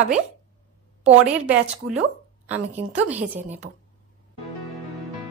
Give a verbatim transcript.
তবে পরের ব্যাচগুলো আমি কিন্তু ভেজে নেব।